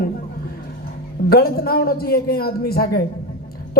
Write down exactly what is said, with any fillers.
गलत ना होना चाहिए कहीं आदमी साके।